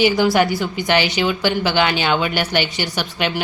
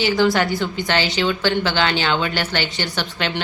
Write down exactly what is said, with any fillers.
एकदम साधी सोपीच आहे. शेवटपर्यंत बघा आणि आवडल्यास लाईक शेअर सबस्क्राईब